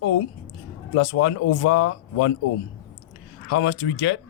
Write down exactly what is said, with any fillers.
ohm plus one over one ohm. How much do we get?